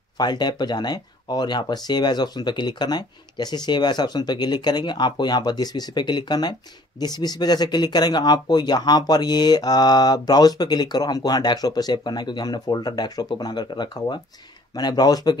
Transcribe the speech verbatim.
File type पर जाना है और यहाँ पर सेव एज ऑप्शन पर क्लिक करना है। जैसे सेव एज ऑप्शन पर क्लिक करेंगे आपको यहाँ पर दिस पीसी पे क्लिक करना है। दिस पीसी पे जैसे क्लिक करेंगे आपको यहाँ पर ये ब्राउज पे क्लिक करो। हमको यहाँ डेस्कटॉप पे सेव करना है क्योंकि हमने फोल्डर डेस्कटॉप पे बनाकर रखा हुआ है। मैंने ब्राउज पे